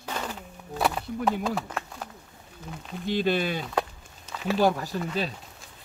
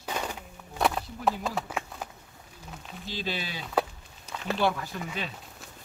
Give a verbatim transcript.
어, 신부님은 독일에 공부하러 가셨는데